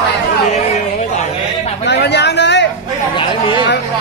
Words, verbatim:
ไม่มีไม่ถ่ายเลยถ่ายพยางเลยถ่ายไม่มี